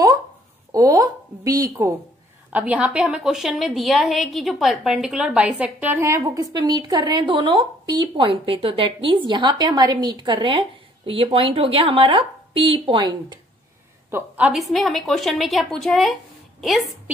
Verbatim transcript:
O B को। अब यहाँ पे हमें क्वेश्चन में दिया है कि जो परपेंडिकुलर बाइसेक्टर हैं वो किस पे मीट कर रहे हैं, दोनों पी पॉइंट पे। तो दैट मीन्स यहाँ पे हमारे मीट कर रहे हैं, तो ये पॉइंट हो गया हमारा पी पॉइंट। तो अब इसमें हमें क्वेश्चन में क्या पूछा है, इस